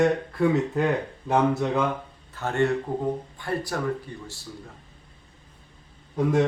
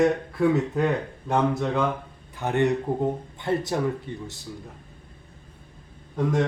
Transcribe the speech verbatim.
그 밑에 남자가 다리를 꼬고 팔짱을 끼고 있습니다. 근데